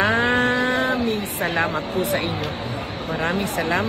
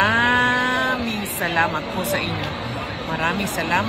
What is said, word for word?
Maraming salamat po sa inyo. Maraming salamat.